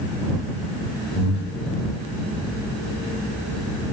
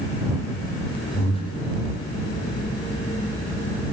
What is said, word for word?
(no speech)